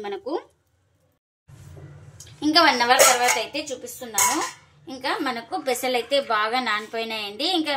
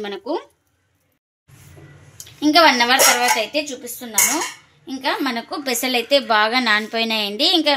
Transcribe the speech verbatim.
మనకు ఇంకా one hour తర్వాత అయితే చూపిస్తున్నాను. ఇంకా మనకు పెసలు అయితే బాగా నానిపోయినాయండి. ఇంకా